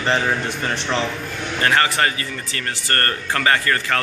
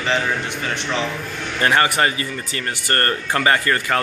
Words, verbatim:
better and just finish strong. And how excited do you think the team is to come back here to the college?